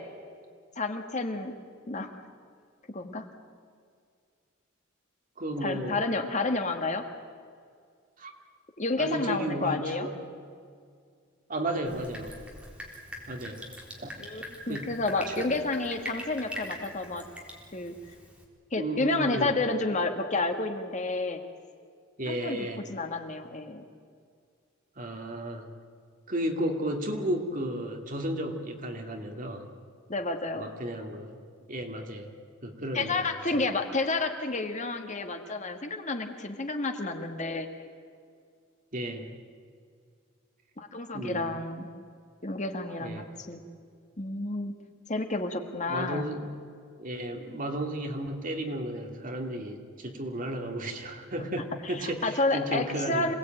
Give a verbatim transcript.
장첸나 그건가? 그 다, 뭐... 다른 영 다른 영화인가요? 윤계상 나오는 거 아니에요? 아 맞아요, 맞아요, 맞아요. 음, 그래서 막 윤계상이 장첸 역할 맡아서 막 그 음, 유명한 음, 의사들은 좀 몇 개 알고 있는데 한 번도 보진 않았네요. 예. 아, 그 있고 그 중국 그 조선족 역할 해가면서 네 맞아요. 막 그냥 예 맞아요. 그 그런 대사 같은 게 대사 같은 게 유명한 게 맞잖아요. 생각나는 지금 생각나진 않는데 예 마동석이랑 음, 윤계상이랑 예. 같이 음 재밌게 보셨구나. 마동석 예 마동석이 한번 때리면 그냥 사람들이 저쪽으로 날아가 버리죠. 아 저는 액션